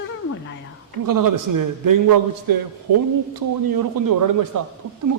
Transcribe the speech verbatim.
それも몰라요。この方がですね、電話口で本当に喜んでおられました。とっても